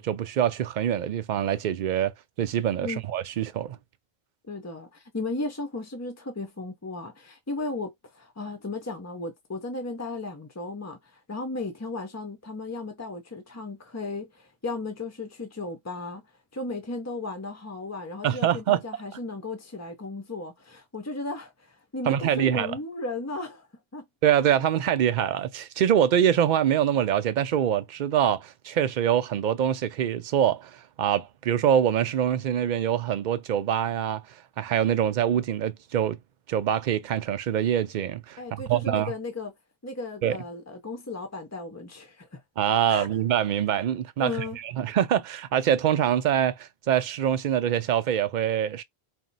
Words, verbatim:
就不需要去很远的地方来解决最基本的生活需求了。对的，你们夜生活是不是特别丰富啊？因为我啊、呃怎么讲呢？我我在那边待了两周嘛，然后每天晚上他们要么带我去唱 K，要么就是去酒吧，就每天都玩得好晚，然后第二天大家还是能够起来工作，我就觉得你他们们都是太厉害了。能人啊！对啊，对啊，他们太厉害了。其其实我对夜生活还没有那么了解，但是我知道确实有很多东西可以做啊、比如说我们市中心那边有很多酒吧呀，还还有那种在屋顶的酒酒吧可以看城市的夜景。哎，然对，就是那后呢，个那个那个对呃呃公司老板带我们去。啊，明白明白，嗯那肯定。嗯，而且通常在在市中心的这些消费也会